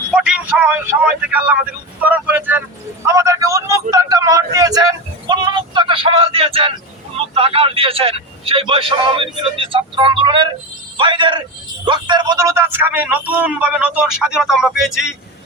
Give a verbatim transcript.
কঠিন সময় সময় থেকে আল্লাহ আমাদেরকে উত্তরণ করেছেন, আমাদেরকে উন্মুক্ত একটা মাঠ দিয়েছেন, উন্মুক্ত একটা সমাজ দিয়েছেন, উন্মুক্ত আকাশ দিয়েছেন। সেই বৈষম্যের বিরোধী ছাত্র আন্দোলনের ভাইদের রক্তের বদৌলতে আজকে আমি নতুন ভাবে নতুন স্বাধীনতা আমরা পেয়েছি।